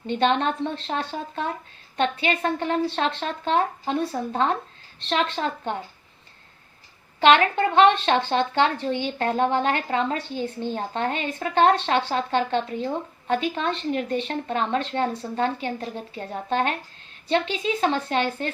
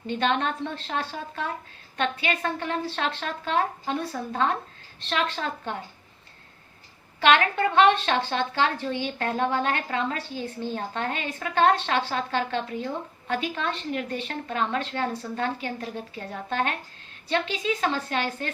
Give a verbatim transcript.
निदानात्मक साक्षात्कार, तथ्य संकलन साक्षात्कार, अनुसंधान साक्षात्कार, कारण प्रभाव साक्षात्कार, जो ये पहला वाला है परामर्श, ये इसमें ही आता है। इस प्रकार साक्षात्कार का प्रयोग अधिकांश निर्देशन, परामर्श व अनुसंधान के अंतर्गत किया जाता है। जब किसी समस्या से